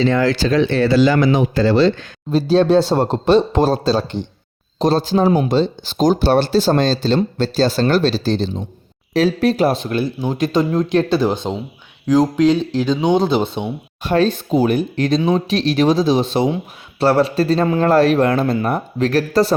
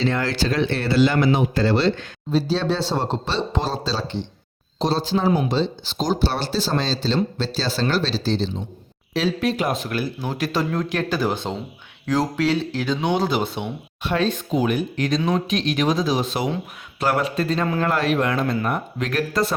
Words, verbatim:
ശനിയാഴ്ചകൾ ഏതെല്ലാമെന്ന ഉത്തരവ് വിദ്യാഭ്യാസ വകുപ്പ് പുറത്തിറക്കി. കുറച്ചുനാൾ മുമ്പ് സ്കൂൾ പ്രവൃത്തി സമയത്തിലും വ്യത്യാസങ്ങൾ വരുത്തിയിരുന്നു. എൽ പി ക്ലാസ്സുകളിൽ നൂറ്റി തൊണ്ണൂറ്റിയെട്ട് ദിവസവും യു പിയിൽ ഇരുന്നൂറ് ദിവസവും ഹൈസ്കൂളിൽ ഇരുന്നൂറ്റി ഇരുപത് ദിവസവും പ്രവൃത്തി ദിനങ്ങളായി വേണമെന്ന വിദഗ്ധ